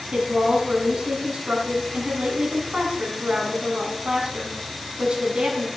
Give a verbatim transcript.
His walls were loosely constructed and had lately been plastered throughout with a raw plaster, which had dampened